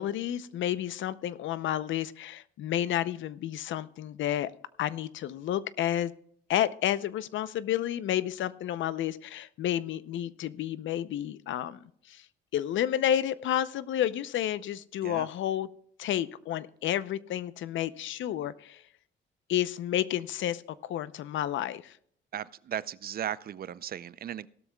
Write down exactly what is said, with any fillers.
abilities, maybe something on my list may not even be something that I need to look as at as a responsibility. Maybe something on my list may me need to be maybe um, eliminated, possibly. Are you saying just do a Yeah. whole take on everything to make sure it's making sense according to my life? Abs- that's exactly what I'm saying. And in a